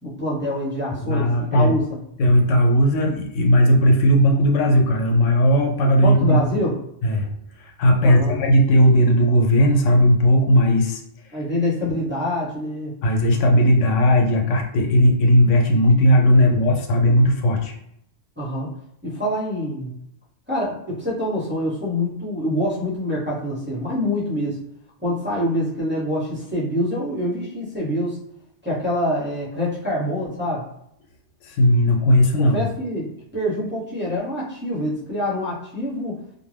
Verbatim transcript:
o plantel aí de ações, Ah, é. Itaúsa. Tem o Itaúsa, e, mas eu prefiro o Banco do Brasil, cara. É o maior pagador de Banco do imposto. Brasil? É. Apesar Aham. de ter o dedo do governo, sabe, um pouco, mas, A ideia da estabilidade, né? mas a estabilidade, a carteira, ele, ele investe muito em agronegócio, sabe? É muito forte. Aham. E falar em. Cara, eu preciso ter uma noção, eu sou muito. Eu gosto muito do mercado financeiro, mas muito mesmo. Quando saiu mesmo aquele negócio de C-Bills, eu, eu investi em C-Bills, que é aquela é, crédito carbono, sabe? Sim, não conheço não. Confesso que, que perdi um pouco de dinheiro. Era um ativo, eles criaram um ativo